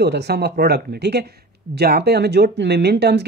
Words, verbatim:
होता है सम of product में, ठीक है, जहाँ पे हमें जो मेन टर्म्स